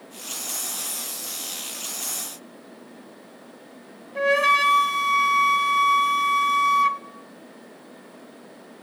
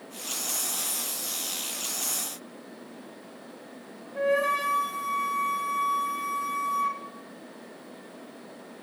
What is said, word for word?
(no speech)